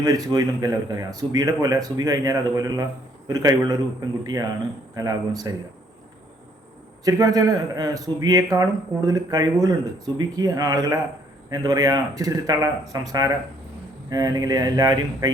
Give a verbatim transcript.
മരിച്ചുപോയി നമുക്ക് എല്ലാവർക്കും അറിയാം. സുബിയുടെ പോലെ സുബി കഴിഞ്ഞാൽ അതുപോലെയുള്ള ഒരു കഴിവുള്ളൊരു പെൺകുട്ടിയാണ് കലാഭവൻ സരിത. ശരിക്കും വെച്ചാൽ സുബിയേക്കാളും കൂടുതൽ കഴിവുകളുണ്ട്. സുബിക്ക് ആളുകളെ എന്താ പറയുക ചിരിത്തള്ള സംസാരം അല്ലെങ്കിൽ എല്ലാവരും കൈ